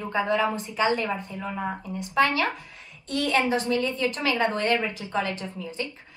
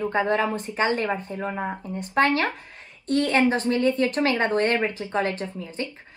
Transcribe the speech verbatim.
educadora musical de Barcelona, en España, y en dos mil dieciocho me gradué del Berklee College of Music.